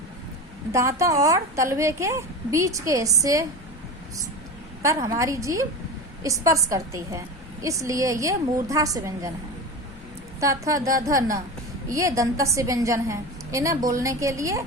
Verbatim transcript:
दांतों और तलवे के बीच के हिस्से पर हमारी जीभ स्पर्श करती है, इसलिए ये मूर्धास्य व्यंजन है। त थ द ध न ये दंतस्य व्यंजन है। इन्हें बोलने के लिए